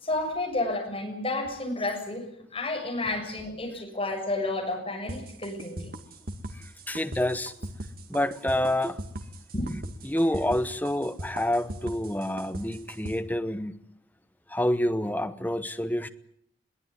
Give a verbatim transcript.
Software development, that's impressive. I imagine it requires a lot of analytical thinking. It does, but uh, you also have to uh, be creative in how you approach solutions.